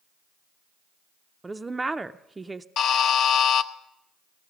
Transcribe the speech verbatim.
What is the matter? He hastily.